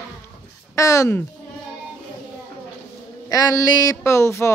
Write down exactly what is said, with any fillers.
Een. Een lepel vol.